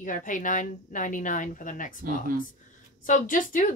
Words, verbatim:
you gotta pay nine ninety-nine for the next box. Mm-hmm. So just do